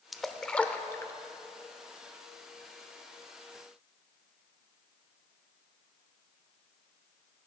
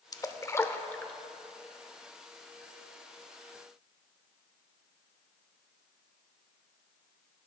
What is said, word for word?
(no speech)